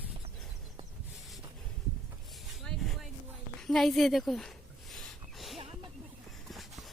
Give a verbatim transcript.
guys ये देखो